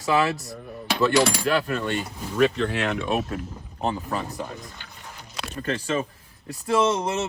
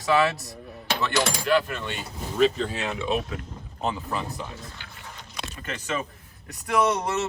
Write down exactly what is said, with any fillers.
sides, but you'll definitely rip your hand open on the front sides. Okay, so it's still a little